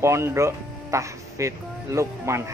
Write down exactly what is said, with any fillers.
Pondok Tahfidz Lukman